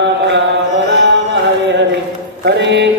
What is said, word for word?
Ram Ram Hare Hare Hare